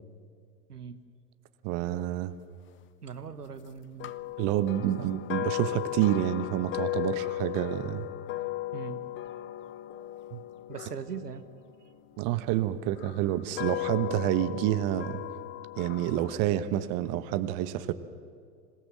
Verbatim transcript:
مم. ف ما انا برضه قريبة من اللي هو ب- صح. بشوفها كتير يعني، فما تعتبرش حاجة. مم. بس لذيذة يعني. اه حلوة كده كده حلوة، بس لو حد هيجيها يعني، لو سايح مثلا او حد هيسافر